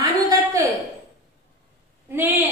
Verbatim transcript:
अनुदत ने